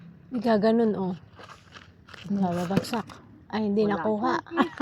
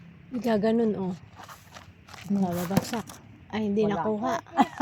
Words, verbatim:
Gaganon, oh. Bababagsak. Ay, hindi nakuha.